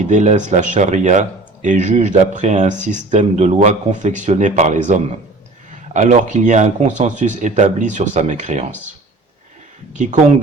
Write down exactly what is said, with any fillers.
délaisse la charia et juge d'après un système de loi confectionné par les hommes, alors qu'il y a un consensus établi sur sa mécréance. Quiconque